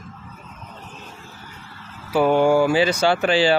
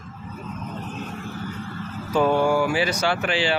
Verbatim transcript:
तो मेरे साथ रहिए आप।